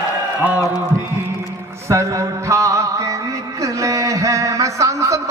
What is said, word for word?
और भी सर उठा के निकले हैं। मैं सांसद